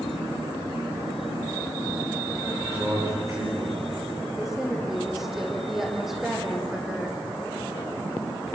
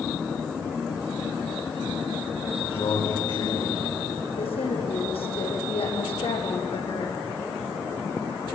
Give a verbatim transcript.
This includes state-of-the-art traveling for her.